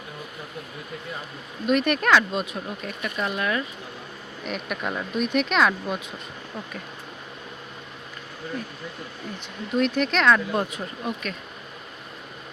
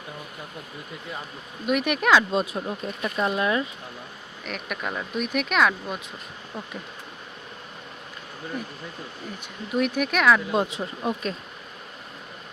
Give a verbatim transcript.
দুই থেকে আট বছর। ওকে, একটা কালার একটা কালার দুই থেকে আট বছর। ওকে, দুই থেকে আট বছর। ওকে,